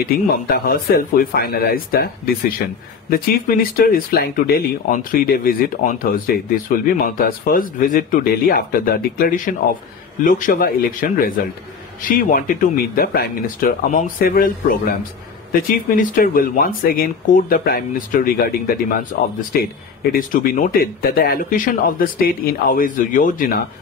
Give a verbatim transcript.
meeting, Mamata herself will finalize the decision. The Chief Minister is flying to Delhi on three-day visit on Thursday. This will be Mamata's first visit to Delhi after the declaration of Lok Sabha election result. She wanted to meet the Prime Minister among several programs. The Chief Minister will once again quote the Prime Minister regarding the demands of the state. It is to be noted that the allocation of the state in Awas Yojana